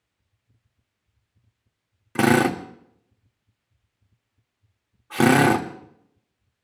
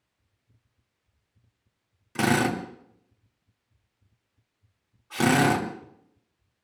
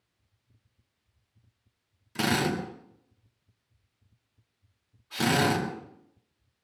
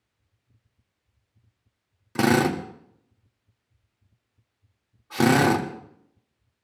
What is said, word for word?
(no speech)